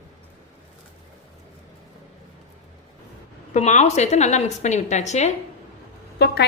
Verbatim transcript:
இப்போ மாவு சேர்த்து நல்லா மிக்ஸ் பண்ணி விட்டாச்சு. இப்போ கை